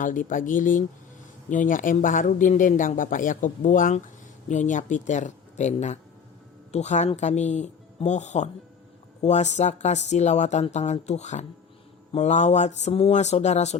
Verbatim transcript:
Aldi Pagiling, Nyonya M. Baharudin Dendang, Bapak Yakob Buang, Nyonya Peter Pena. Tuhan, kami mohon kuasa kasih lawatan tangan Tuhan melawat semua saudara-saudara